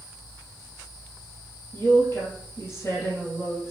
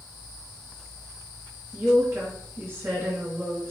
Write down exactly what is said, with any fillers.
Yoga, he said in a low